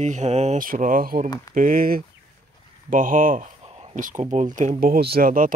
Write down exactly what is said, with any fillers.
हैं सुराख और बेबहा जिसको बोलते हैं बहुत ज़्यादा